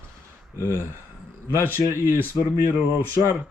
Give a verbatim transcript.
наче і сформував шар,